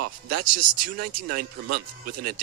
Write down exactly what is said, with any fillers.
off. That's just two ninety-nine per month with an additional